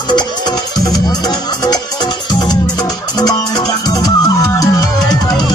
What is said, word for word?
(no speech)